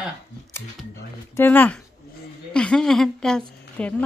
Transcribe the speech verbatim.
Thế nào? Tiếng